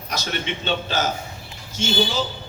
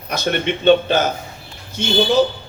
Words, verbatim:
আসলে বিপ্লবটা কি হলো